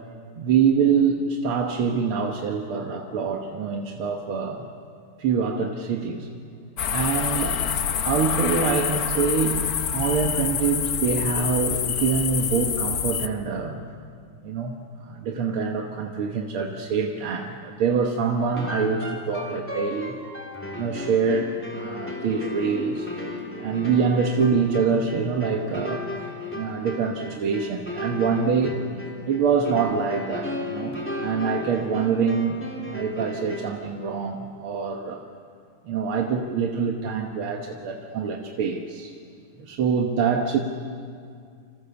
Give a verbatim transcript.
we will start shaping ourselves for applause, you know, instead of uh, few authenticities. And also, I can say online friendships they have given me both comfort and uh, you know uh, different kind of confusions at the same time. There was someone I used to talk like daily, you know, shared uh, these reels, and we understood each other's, you know, like uh, uh, different situations. And one day, it was not like that, you know, and I kept wondering if I said something wrong or, you know, I took literally time to access that online space. So that's